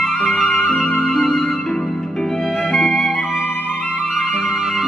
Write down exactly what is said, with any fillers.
(no speech)